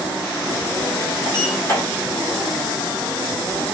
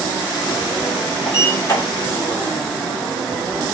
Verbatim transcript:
(no speech)